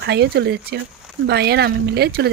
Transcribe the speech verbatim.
ভাইও চলে যাচ্ছে, ভাই আর আমি মিলে চলে